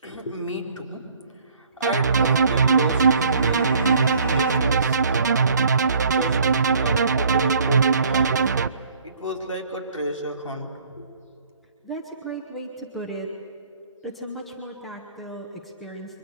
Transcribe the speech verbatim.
Me too. I remember those evening evenings uh, just uh, doodling, and it was like a treasure hunt. That's a great way to put it. It's a much more tactile experience